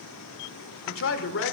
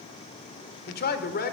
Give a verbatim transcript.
He tried to wreck